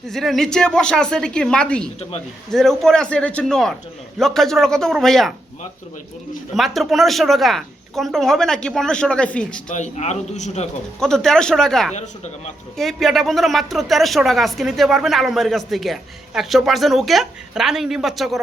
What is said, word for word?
যেটা নিচে বসা আছে এটা কি মাদি, যেটা উপরে আছে এটা হচ্ছে নর। লক্ষা জোড়া কত বড় ভাইয়া? মাত্র ভাই পনেরোশো মাত্র পনেরোশো টাকা। কম টম হবে নাকি? পনেরোশো টাকায় ফিক্সড ভাই, আরো দুইশো টাকা কম। কত? তেরোশো টাকা। তেরোশো টাকা মাত্র। এই পেয়ারটা বন্ধুরা মাত্র তেরোশো টাকা আজকে নিতে পারবেন আলম ভাইয়ের কাছ থেকে। একশো পার্সেন্ট ওকে রানিং ডিম বাচ্চা করা।